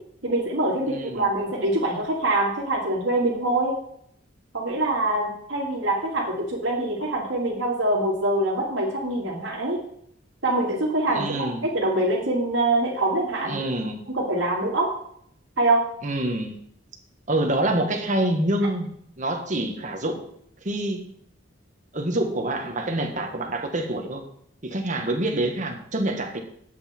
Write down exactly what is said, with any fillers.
thì mình sẽ mở thêm dịch vụ là mình sẽ đến chụp ảnh cho khách hàng, khách hàng chỉ cần thuê mình thôi. Có nghĩa là thay vì là khách hàng phải tự chụp lên thì khách hàng thuê mình theo giờ, một giờ là mất mấy trăm nghìn chẳng hạn ấy, xong mình sẽ giúp khách hàng chụp cách từ đầu bể lên trên uh, hệ thống chẳng hạn, ừ. không cần phải làm nữa, hay không? Ừ. ừ đó là một cách hay, nhưng nó chỉ khả dụng khi ứng dụng của bạn và cái nền tảng của bạn đã có tên tuổi thôi thì khách hàng mới biết đến, hàng chấp nhận trả tiền.